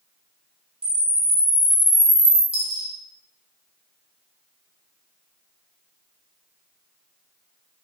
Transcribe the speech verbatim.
(no speech)